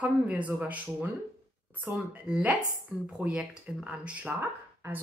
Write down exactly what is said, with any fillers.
kommen wir sogar schon zum letzten Projekt im Anschlag.